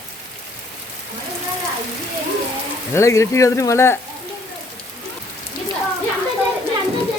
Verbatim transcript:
நல்லா இருட்டி வந்துட்டு மழை